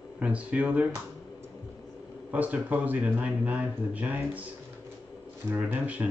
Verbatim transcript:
Prince Fielder. Buster Posey to ninety-nine for the Giants. And a redemption